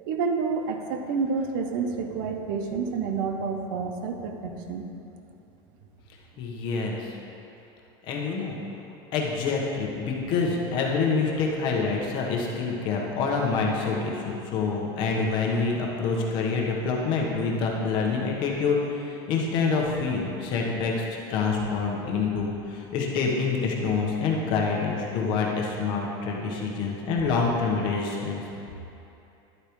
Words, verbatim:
Even though accepting those lessons required patience and a lot of uh, self reflection. Yes, and you know, exactly because every mistake highlights a skill gap or a mindset issue. So, and when we approach career development with a learning attitude instead of fear, setbacks transform into stepping stones and guide us toward the smart decisions and long term resilience.